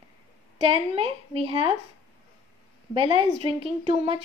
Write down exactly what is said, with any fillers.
ten में we have Bella is drinking too much